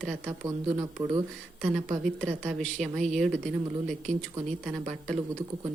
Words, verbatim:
పవిత్రత పొందునప్పుడు తన పవిత్రత విషయమై ఏడు దినములు లెక్కించుకొని తన బట్టలు ఉదుకుకొని